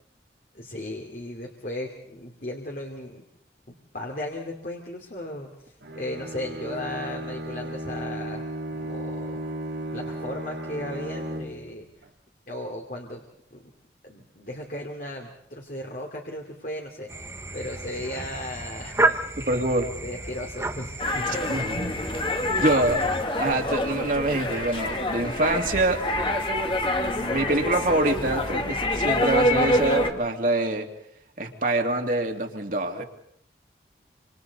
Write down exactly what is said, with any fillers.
Sí, y después, viéndolo en- un par de años después incluso, eh, no sé, yo ah, manipulando esas como plataformas que habían, eh, o, o cuando deja caer un trozo de roca, creo que fue, no sé, pero se veía, Super cool. se veía asqueroso. Yo, ajá, te- no, no me dijiste, bueno, de infancia, mi película favorita, que siempre va a ser esa, es la de Spider-Man del dos mil dos.